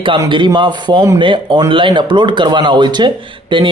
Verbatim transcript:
કામગીરીમાં ફોર્મને online upload કરવાના હોય છે તેની